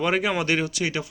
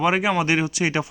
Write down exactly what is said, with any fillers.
পরে কি আমাদের হচ্ছে এটা